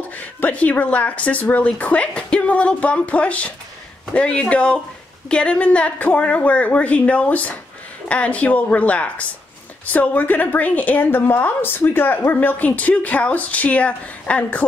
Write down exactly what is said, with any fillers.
but he relaxes really quick. Give him a little bum push. There you go. Get him in that corner where, where he knows, and he will relax. So we're going to bring in the moms. We got, we're milking two cows, Chia and Chloe.